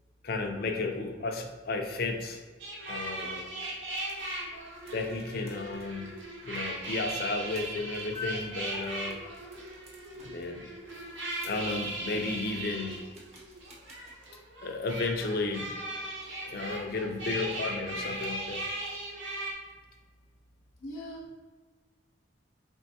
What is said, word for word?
kind of make a, a, a fence um, that he can, um, you know, be outside with and everything. But uh, man, I don't know, maybe even uh, eventually, I don't know, get a bigger apartment or something like that. Yeah.